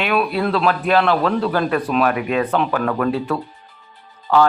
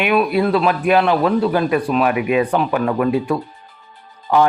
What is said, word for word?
ಇಂದು ಮಧ್ಯಾಹ್ನ ಒಂದು ಗಂಟೆ ಸುಮಾರಿಗೆ ಸಂಪನ್ನಗೊಂಡಿತು. ಆ